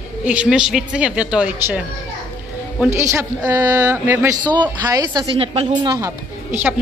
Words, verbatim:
Ich, mir schwitze hier, wir Deutsche. Und ich habe, äh, mir ist so heiß, dass ich nicht mal Hunger habe. Ich habe